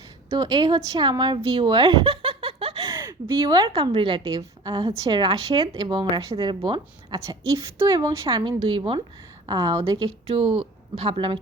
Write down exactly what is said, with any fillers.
তো এই হচ্ছে আমার ভিউয়ার ভিউয়ার কাম রিলেটিভ হচ্ছে রাশেদ এবং রাশেদের বোন। আচ্ছা, ইফতু এবং শারমিন দুই বোন, ওদেরকে একটু ভাবলাম